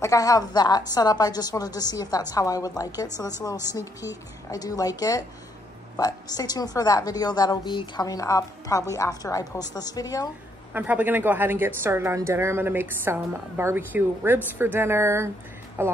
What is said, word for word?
Like I have that set up. I just wanted to see if that's how I would like it. So that's a little sneak peek. I do like it, but stay tuned for that video. That'll be coming up probably after I post this video. I'm probably gonna go ahead and get started on dinner. I'm gonna make some barbecue ribs for dinner.